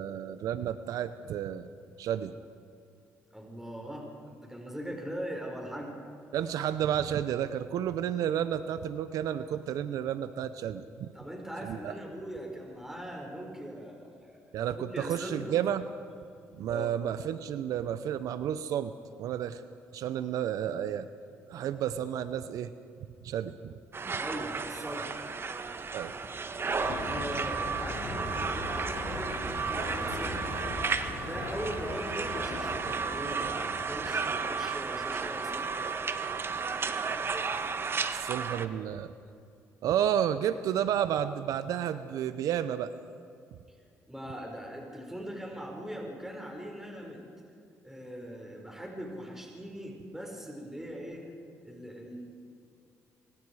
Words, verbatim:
الرنة بتاعت شادي. الله، انت كان مزاجك رايق يا الحاج. ما كانش حد بقى شادي، ده كان كله بيرن الرنة بتاعت النوكيا، انا اللي كنت رن الرنة بتاعت شادي. طب انت عارف ان انا ابويا كان معاه نوكيا؟ يعني انا كنت اخش الجامع ما بقفلش ما بقفل ما اعملوش صمت وانا داخل عشان الناس يعني احب اسمع الناس ايه شادي. السيلفر ال اه جبته ده بقى بعد بعدها بياما بقى. ما ده التليفون ده كان مع ابويا وكان عليه نغمة أه بحبك وحشتيني، بس اللي هي ايه اللي